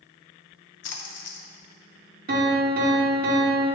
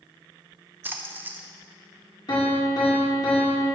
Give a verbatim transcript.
(no speech)